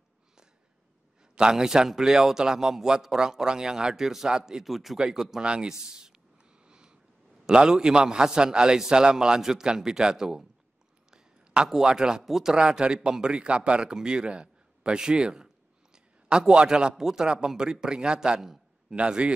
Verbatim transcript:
Tangisan beliau telah membuat orang-orang yang hadir saat itu juga ikut menangis. Lalu Imam Hasan alaihissalam melanjutkan pidato. Aku adalah putra dari pemberi kabar gembira, Bashir. Aku adalah putra pemberi peringatan, Nadhir.